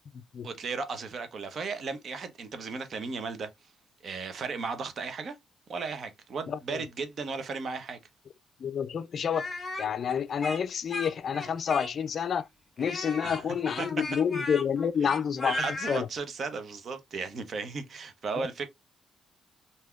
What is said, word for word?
وتلاقيه رقص الفرقه كلها. فهي لم واحد، انت بذمتك لامين يامال ده آه، فارق معاه ضغط اي حاجه ولا اي حاجه؟ الواد بارد جدا ولا فارق معاه اي حاجه. ما شفتش أوي. يعني انا أنا نفسي، انا خمسة وعشرين سنه، نفسي ان انا اكون عندي جنود يامال اللي عنده عنده سبعتاشر سنه. سبعتاشر سنه بالظبط يعني. فاهم؟ فهو الفكره